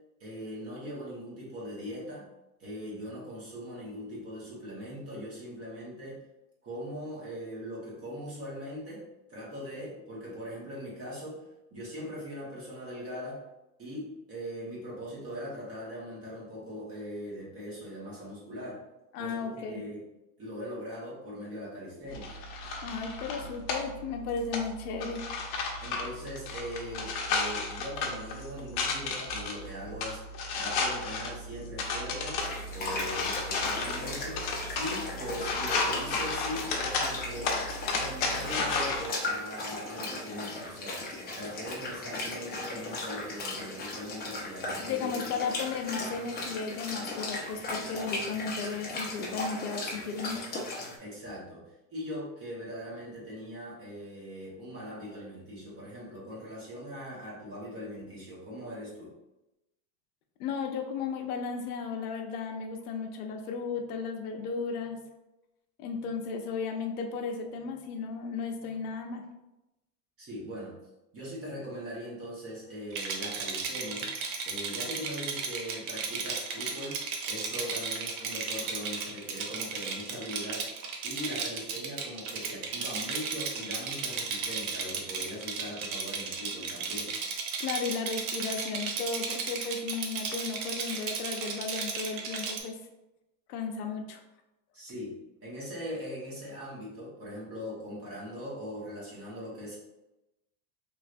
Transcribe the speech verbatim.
Eh, no llevo ningún tipo de dieta, eh, yo no consumo ningún tipo de suplemento, yo simplemente como eh, lo que como usualmente, trato de, porque por ejemplo en mi caso, yo siempre fui una persona delgada y eh, mi propósito era tratar de aumentar un poco eh, de peso y de masa muscular, cosa Ah, ok. que lo he logrado por medio de la calistenia. Ay, pero súper, me parece muy chévere. Entonces, eh, eh, yo como no tengo ninguna dieta, pues lo que hago es trato de entrenar siempre fuerte, eh, diariamente, y pues lo que hice sí fue como que aumentar un poco la, la proteína, o sea, traté de empezar yendo solamente a lo que, a lo que usualmente hacía antes. Digamos, para tener más energía y demás, o sea, pues porque lógicamente ayuda, te va a sentir mejor. Exacto. Y yo que verdaderamente tenía eh, un mal hábito alimenticio. Por ejemplo, con relación a, a tu hábito alimenticio, ¿cómo eres tú? No, yo como muy balanceado, la verdad, me gustan mucho las frutas, las verduras, entonces obviamente por ese tema sí no, no estoy nada mal. Sí, bueno, yo sí te recomendaría entonces eh, la calistenia. Eh, ya que tú me dices que practicas fútbol, eso también es un deporte donde se requiere como que de mucha habilidad y la calistenia como que te activa mucho y da mucha resistencia, lo que podrías usar a tu favor en el fútbol también. Claro, y la respiración y todo, porque pues imagínate uno corriendo detrás del balón todo el tiempo, pues cansa mucho. Sí, en ese, en ese ámbito, por ejemplo, comparando o relacionando lo que es